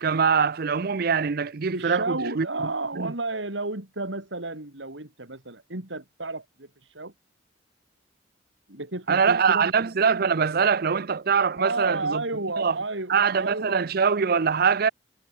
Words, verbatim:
كما في العموم يعني إنك تجيب في فراخ الشوي وتشويها. اه والله، لو انت مثلا لو انت مثلا انت بتعرف في الشوي بتفهم أنا فيه لا عن كده. نفسي لا، فأنا بسألك لو أنت بتعرف مثلا اه تظبطها ايوه ايوه قاعدة ايوه. مثلا شاوي ولا حاجة.